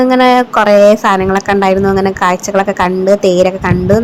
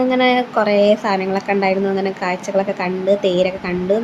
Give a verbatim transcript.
അങ്ങനെ കുറേ സാധനങ്ങളൊക്കെ ഉണ്ടായിരുന്നു. അങ്ങനെ കാഴ്ചകളൊക്കെ കണ്ട് തേരൊക്കെ കണ്ട്